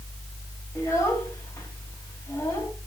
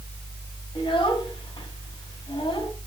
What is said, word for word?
Hello? Huh?